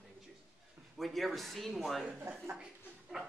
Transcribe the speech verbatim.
When you ever seen one